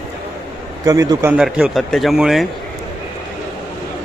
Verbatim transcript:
कमी दुकानदार ठेवतात, त्याच्यामुळे